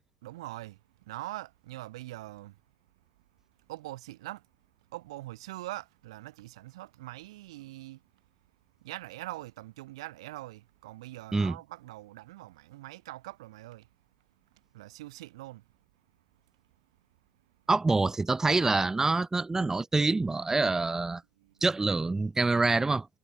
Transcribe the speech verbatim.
Đúng rồi, nó nhưng mà bây giờ Oppo xịn lắm. Oppo hồi xưa á là nó chỉ sản xuất máy giá rẻ thôi, tầm trung giá rẻ thôi. Còn bây giờ ừ. nó bắt đầu đánh vào mảng máy cao cấp rồi mày ơi. Là siêu xịn luôn. Oppo thì tao thấy là nó nó, nó nổi tiếng bởi uh, chất lượng camera đúng không?